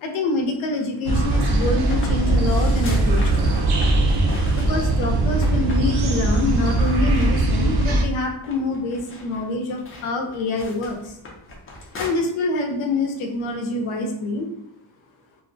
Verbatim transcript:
I think medical education is going to change a lot in the future because doctors will need to learn not only medicine but they have to know basic knowledge of how A I works. And this will help them use technology wisely